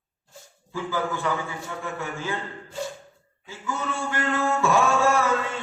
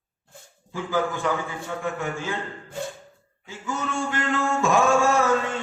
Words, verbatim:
full बार गोस्वामी कृष्ण का कह दिए कि गुरु बिनु भवानी